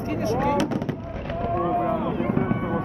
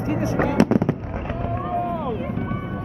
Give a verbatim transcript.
Finish me.